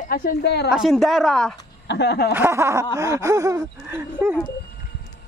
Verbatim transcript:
Asyendera. Asyendera.